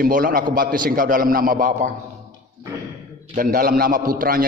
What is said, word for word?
Simbolan aku baptis engkau dalam nama Bapa dan dalam nama Putranya